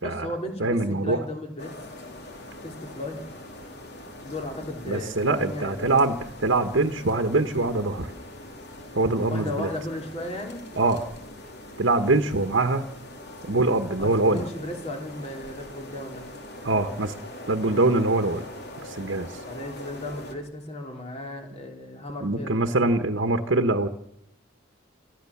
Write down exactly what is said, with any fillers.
بص هو بنش فاهم بريس الموضوع. فلاي دمبل بريس تيست فلاي دول اعتقد بس لا انت هتلعب تلعب بنش واحده بنش وواحده ظهر، هو ده الارنولد واحده واحده سبليت. كل شويه يعني اه تلعب بنش ومعاها بول اب اللي هو العقله. بنش بريس وبعدين لات بول داون اه مثلا لات بول داون اللي هو العقله بس الجهاز. بعدين تنزل دمبل بريس مثلا ومعاه هامر ممكن كيرل مثلا الهامر كيرل او